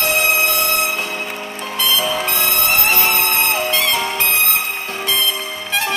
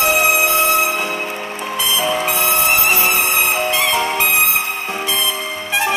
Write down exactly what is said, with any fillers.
(no speech)